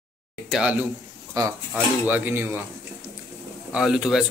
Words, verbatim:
देखते आलू हाँ आलू हुआ कि नहीं हुआ। आलू तो वैसे